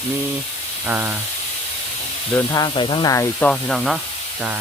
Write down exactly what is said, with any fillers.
มีอ่าเดินทางไปทั้งในต่อพี่น้องเนาะ